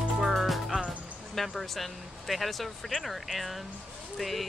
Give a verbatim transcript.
were um, members, and they had us over for dinner, and they